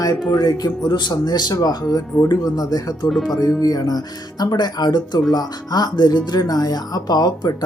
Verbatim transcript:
ആയപ്പോഴേക്കും ഒരു സന്ദേശവാഹകൻ ഓടി വന്ന് അദ്ദേഹത്തോട് പറയുകയാണ്, നമ്മുടെ അടുത്തുള്ള ആ ദരിദ്രനായ ആ പാവപ്പെട്ട